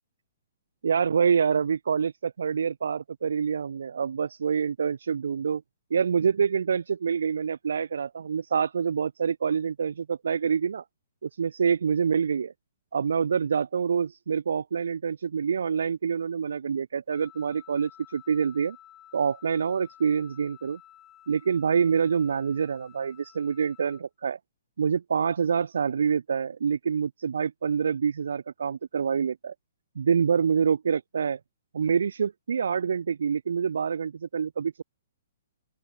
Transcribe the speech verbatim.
यार वही यार, अभी कॉलेज का थर्ड ईयर पार तो कर ही लिया हमने, अब बस वही इंटर्नशिप ढूंढो। यार मुझे तो एक इंटर्नशिप मिल गई, मैंने अप्लाई करा था, हमने साथ में जो बहुत सारी कॉलेज इंटर्नशिप अप्लाई करी थी ना, उसमें से एक मुझे मिल गई है। अब मैं उधर जाता हूँ रोज, मेरे को ऑफलाइन इंटर्नशिप मिली है, ऑनलाइन के लिए उन्होंने मना कर दिया, कहते हैं अगर तुम्हारी कॉलेज की छुट्टी चलती है तो ऑफलाइन आओ और एक्सपीरियंस गेन करो। लेकिन भाई मेरा जो मैनेजर है ना भाई, जिसने मुझे इंटर्न रखा है, मुझे पांच हजार सैलरी देता है, लेकिन मुझसे भाई पंद्रह बीस हजार का काम तो करवा ही लेता है। दिन भर मुझे रोक के रखता है। अब मेरी शिफ्ट थी आठ घंटे की, लेकिन मुझे बारह घंटे से पहले कभी छो-